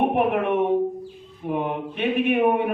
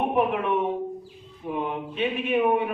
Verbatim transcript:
ರೂಪಗಳು, ಕೇದಿಗೆ ಹೂವಿನ